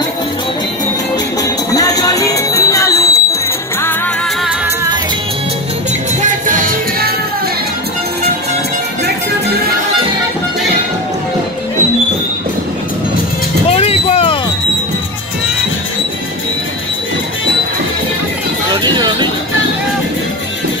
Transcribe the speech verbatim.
Los niños, los niños.